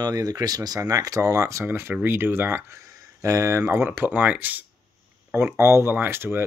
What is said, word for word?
The other Christmas I knacked all that, so I'm going to have to redo that. Um, I want to put lights, I want all the lights to work.